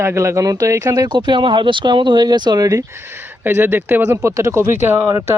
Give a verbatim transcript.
আগে লাগানো। তো এইখান থেকে কপি আমার হারভেস্ট করার মতো হয়ে গেছে অলরেডি। এই যে দেখতে পাচ্ছেন প্রত্যেকটা কপি অনেকটা